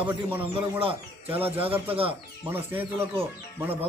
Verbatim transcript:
కాబట్టి మనందరం కూడా చాలా జాగ్రత్తగా మన స్నేహితులకు మన